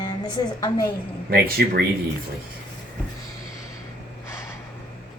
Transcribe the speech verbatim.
And this is amazing. Makes you breathe easily.